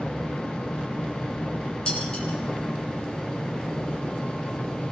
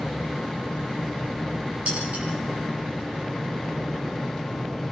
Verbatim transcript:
(no speech)